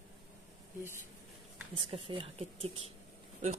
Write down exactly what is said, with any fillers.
نسكافيه هكا تيكي